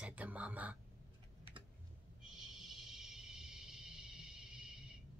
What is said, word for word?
said the mama. Shh.